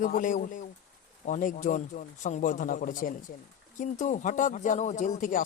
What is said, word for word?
বলেও অনেকজন সংবর্ধনা করেছেন। কিন্তু হঠাৎ যেন জেল থেকে